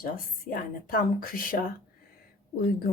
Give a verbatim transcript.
Yani tam kışa uygun